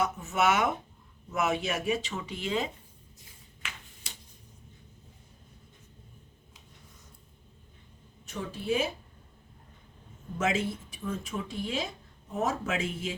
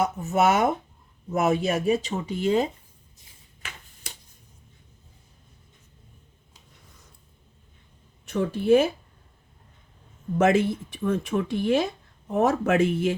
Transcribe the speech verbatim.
वाव, वाव ये आ गया छोटी ए, छोटी ए, बड़ी छोटी ए और बड़ी ए,